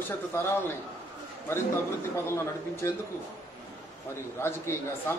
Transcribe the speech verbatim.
భవిష్యత్తు తరాలని మరింత అభివృద్ధి పదంలో నడిపించేందుకు మరి రాజకీయంగా